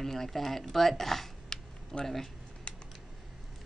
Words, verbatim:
me like that, but uh, whatever.